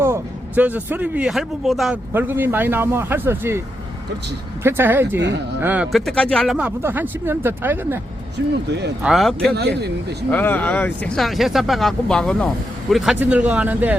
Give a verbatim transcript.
저, 저 수리비 할부보다 벌금이 많이 나오면 할 수 없이 그렇지. 폐차해야지. 어, 그때까지 하려면 앞으로 한 십 년 더 타야겠네. 십 년 더 해야지. 아, 오케이, 오케이. 있는데 십 년 어, 더 해야지. 아, 회사, 회사 빠 갖고 뭐 하겠노? 우리 같이 늙어가는데